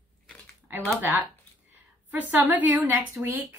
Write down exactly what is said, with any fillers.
I love that. For some of you next week,